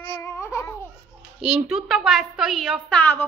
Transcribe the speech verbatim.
In tutto questo io stavo